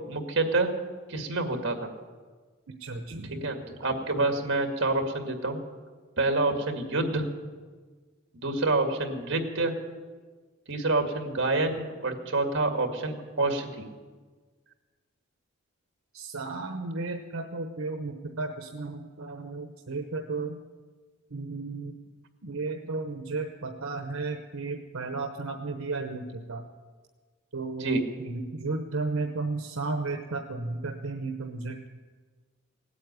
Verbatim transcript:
मुख्यतः किसमें होता था? अच्छा अच्छा। ठीक है, तो आपके पास मैं चार ऑप्शन देता हूँ। पहला ऑप्शन युद्ध, दूसरा ऑप्शन नृत्य, तीसरा ऑप्शन गायन और चौथा ऑप्शन औषधि। सामवेद का तो उपयोग मुख्यतः किसमें होता है? ठीक है, तो हम्म, ये तो मुझे पता है कि पहला ऑप्शन आपने दिया युद्ध का, तो जी। युद्ध में तो हम सामवेद का तो नहीं करते हैं, ये तो मुझे